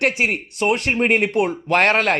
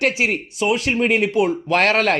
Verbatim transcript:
ഒറ്റച്ചിരി social മീഡിയയിൽ ഇപ്പോൾ വൈറലായി.